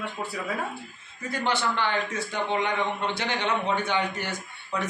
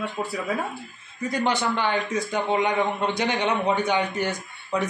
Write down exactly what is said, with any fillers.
মাস পড়ছিলাম তাই না? তিন তিন মাস আমরা আইএলটিএসটা করলাম এবং জেনে গেলাম what is IELTS, what is